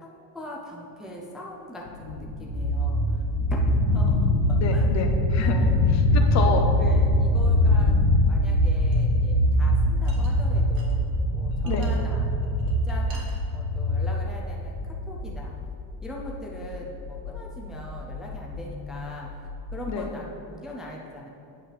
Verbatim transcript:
땅과 방패의 싸움 같은 느낌이에요. 어, 네, 네. 그쵸. 네, 이거가 만약에 예, 다 쓴다고 하더라도 뭐 전화나 네. 문자나 뭐 또 연락을 해야 되는 카톡이나 이런 것들은 뭐 끊어지면 연락이 안 되니까 그런 거 네. 다 끼워놔야 되잖아요.